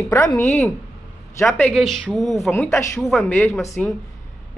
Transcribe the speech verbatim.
Pra mim, já peguei chuva, muita chuva mesmo, assim.